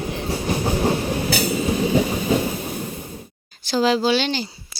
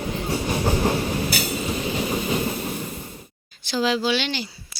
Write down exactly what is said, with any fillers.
সবাই বলে নে